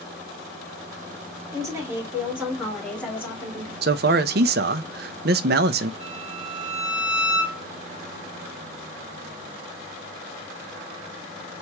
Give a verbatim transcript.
Into the hayfields on holidays I was often... So far as he saw, Miss Mallinson...